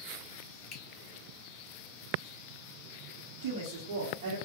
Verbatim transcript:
To Missus Wolf.